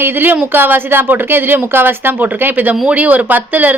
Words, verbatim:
இதுலேயும் முக்கால்வாசி தான் போட்டிருக்கேன், இதுலேயும் முக்கால்வாசி தான் போட்டிருக்கேன். இப்போ இதை மூடி ஒரு பத்துலேருந்து